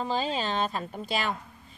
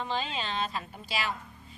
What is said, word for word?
mới thành tôm trao.